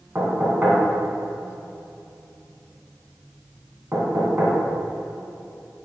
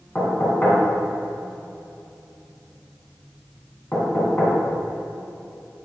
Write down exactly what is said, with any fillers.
(no speech)